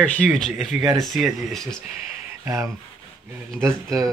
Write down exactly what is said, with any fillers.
They're huge. If you got to see it, it's just um, the, the